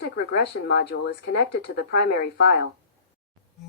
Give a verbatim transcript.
regression module is connected to the primary file.